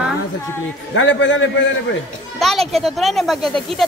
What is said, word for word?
Ah, chiquilín. Dale pues, dale pues, dale pues. Dale, que te truenen para que te quite